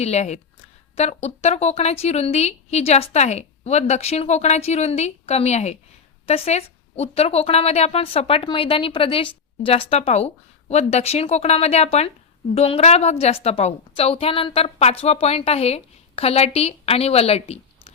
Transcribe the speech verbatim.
दिले आहेत. तर उत्तर कोकणाची रुंदी ही जास्त आहे व दक्षिण कोकणाची रुंदी कमी आहे. तसेच उत्तर कोकणामध्ये आपण सपाट मैदानी प्रदेश जास्त पाहू व दक्षिण कोकणामध्ये आपण डोंगराळ भाग जास्त पाहू. चौथ्यानंतर पाचवा पॉइंट आहे खलाटी आणि वलाटी.